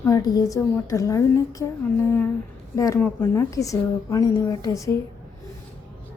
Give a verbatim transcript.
વાડીએ જો મોટર લાવી નાખ્યા અને ડારમાં પણ નાખી છે. હવે પાણીની વાટે છે.